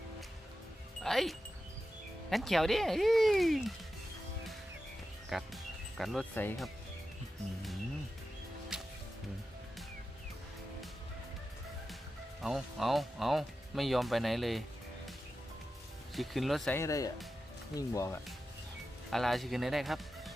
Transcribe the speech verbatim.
ấyงั้นเขียวดิกัดกัดรถใส่ครับเอาเอาเอาไม่ยอมไปไหนเลยชิขึ้นรถใส่ให้ได้อ่ะยิ่งบอกอ่ะอะไรชิขึ้นได้ครับ